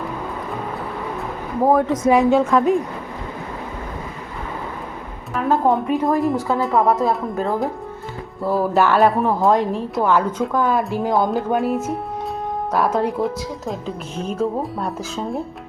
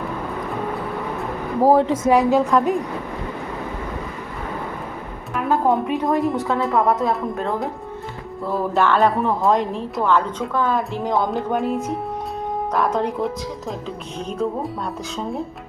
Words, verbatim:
বউ একটু স্যালাইন জল খাবি? রান্না কমপ্লিট হয়নি, মুস্কানের বাবা তো এখন বেরোবে, তো ডাল এখনও হয়নি, তো আলু চোখা আর ডিমের অমলেট বানিয়েছি, তাড়াতাড়ি করছে, তো একটু ঘি দেবো ভাতের সঙ্গে।